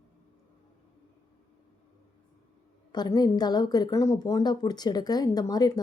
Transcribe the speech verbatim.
பாருங்க இந்த அளவுக்கு இருக்கு. நம்ம போண்டா புடிச்சு எடுக்க இந்த மாரி இருந்தா